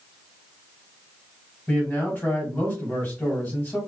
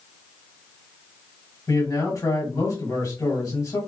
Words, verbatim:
We have now tried most of our stores, and so